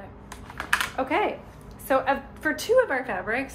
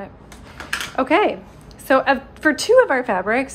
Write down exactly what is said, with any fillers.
Okay, so uh, for two of our fabrics,